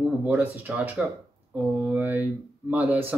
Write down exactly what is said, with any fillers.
klubu Borac iz Čačka. Ovaj, mada sam